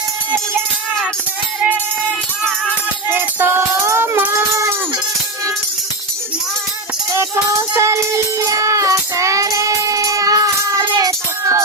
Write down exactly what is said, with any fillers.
तो कौशल्या करे